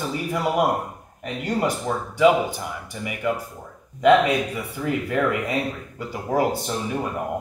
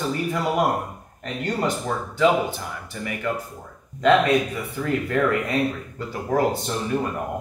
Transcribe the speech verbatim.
to leave him alone, and you must work double time to make up for it. That made the three very angry, with the world so new and all.